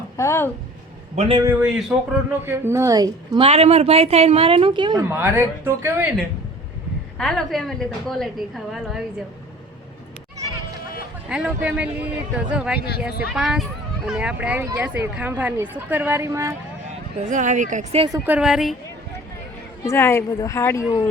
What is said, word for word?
હા બનેવી હોય એ છોકરો જ નો કહેવાય નહીં મારે માર ભાઈ થાય ને મારે નો કહેવાય મારે તો કહેવાય ને હાલો ફેમિલી તો ક્વોલિટી ખાવ હાલો આવી જાવ હેલો ફેમિલી તો જો વાગી ગયા છે પાંચ અને આપણે આવી ગયા છે ખાંભાની શુક્રવારીમાં તો જો આવી કાંક છે શુક્રવારી જાય બધું હાડિયું